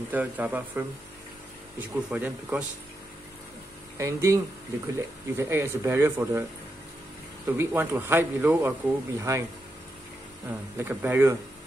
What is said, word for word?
The Java firm is good for them because anything they could, you can act as a barrier for the the weak one to hide below or go behind, uh, like a barrier.